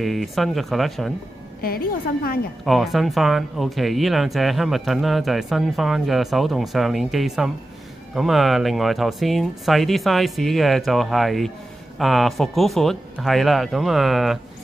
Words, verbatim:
係新嘅 collection。誒呢個新翻嘅。哦，新翻 ，OK， 呢兩隻 Hamilton 啦，就係新翻嘅手動上鏈機芯。咁啊，另外頭先細啲 size 嘅就係、是、啊復古款，係啦，咁啊。